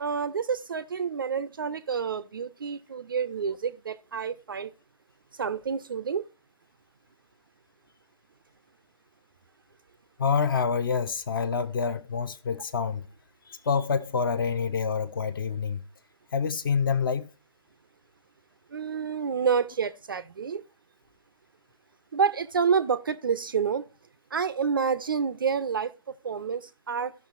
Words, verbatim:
Uh, there's a certain melancholic uh, beauty to their music that I find something soothing. However, yes, I love their atmospheric sound. It's perfect for a rainy day or a quiet evening. Have you seen them live? Mm, not yet, sadly. But it's on my bucket list, you know. I imagine their live performance are